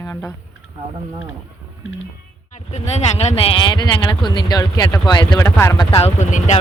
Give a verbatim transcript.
കണ്ടോ അവിടെ നിന്നാണോ. അടുത്തുനിന്ന് ഞങ്ങൾ നേരെ ഞങ്ങളെ കുന്നിൻ്റെ ഒഴുക്കിയാട്ടോ പോയത്. ഇവിടെ പറമ്പത്താവ് കുന്നിൻ്റെ